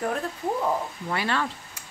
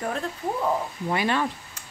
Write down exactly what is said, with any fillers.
go to the pool. Why not?